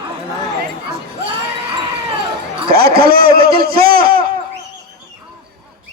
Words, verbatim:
కేకలు విజిల్స్